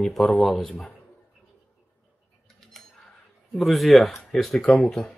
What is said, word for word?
не порвалось бы. Друзья, если кому-то